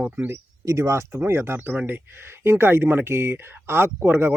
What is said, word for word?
అవుతుంది. ఇది వాస్తవం, యథార్థం అండి. ఇంకా ఇది మనకి ఆకుకూరగా